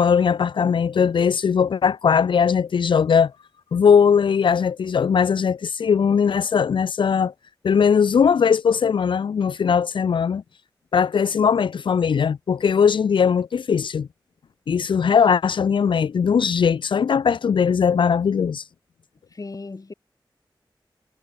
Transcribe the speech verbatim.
moro em apartamento, eu desço e vou para a quadra e a gente joga vôlei, a gente joga, mas a gente se une nessa, nessa, pelo menos uma vez por semana, no final de semana, para ter esse momento família, porque hoje em dia é muito difícil. Isso relaxa a minha mente de um jeito, só em estar perto deles é maravilhoso. Sim,